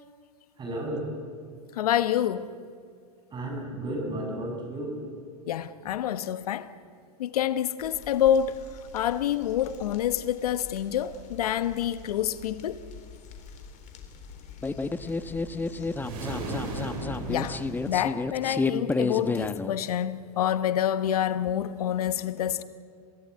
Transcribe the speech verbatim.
Hello, How are you? I'm good. What about you? Yeah, I'm also fine. We can discuss about are we more honest with a stranger than the close people? Yeah, that when I think about this question or whether we are more honest with us